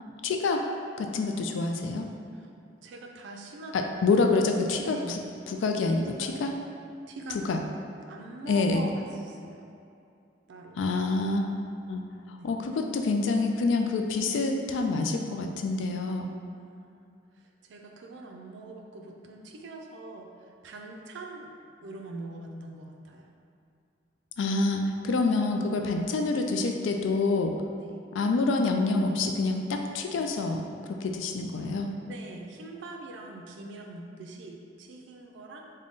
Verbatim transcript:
튀각 같은 것도 좋아하세요? 제가 다 아 심한 뭐라 그러죠? 그 튀각 부 부각이 아니고 튀각? 티각 부각. 안 먹어 예예. 봤었어요 따로. 아. 어 그것도 굉장히 그냥 그 비슷한 맛일 것 같은데요. 아. 제가 그건 안 먹어봤고 보통 튀겨서 반찬으로만 먹어봤던 것 같아요. 아 그러면 그걸 반찬으로 드실 때도 네. 아무런 양념 없이 그냥 딱 튀겨서 그렇게 드시는 거예요? 네. 흰밥이랑 김이랑 먹듯이 튀긴 거랑